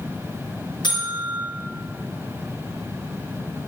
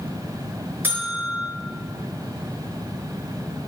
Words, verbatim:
(no speech)